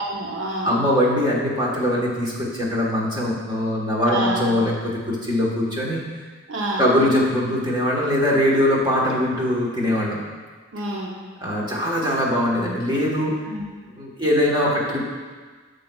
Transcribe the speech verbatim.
అవును. ఆ! అమ్మ వండి అన్ని పాత్రలవన్నీ తీసుకొచ్చి అక్కడ మంచం ఆహ్, నవారు మంచమో ఆ! లేకపోతే కుర్చీలో కూర్చొని ఆ! కబుర్లు చెప్పుకుంటూ తినేవాళ్ళం. లేదా రేడియోలో పాటలు వింటూ తినేవాళ్ళం. హ్మ్. ఆహ్, చాలా చాలా బావుండేదండి. లేదు హ్మ్. హ్మ్, ఏదైనా ఒక ట్రిప్